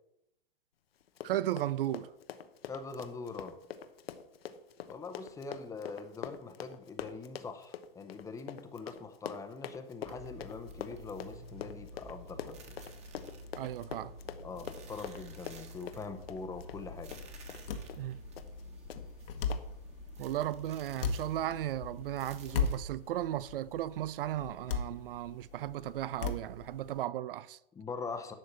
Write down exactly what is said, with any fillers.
خالد الغندور. خالد الغندور اه. والله بص، هي ال- الزمالك محتاج اداريين صح، يعني اداريين تكون ناس محترمه. يعني انا شايف ان حازم امام الكبير لو مسك النادي يبقى افضل حاجه. ايوه فعلا. اه محترم جدا وفاهم كوره وكل حاجه. مم. والله ربنا يعني ان شاء الله، يعني ربنا يعدي ظروف. بس الكرة المصرية، الكرة في مصر يعني انا انا ما مش بحب اتابعها قوي، يعني بحب اتابع بره احسن. بره احسن.